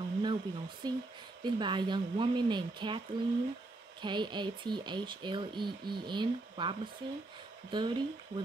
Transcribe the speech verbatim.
don't know. We're going to see. This is by a young woman named Kathleen, K A T H L E E N Robinson, thirty, was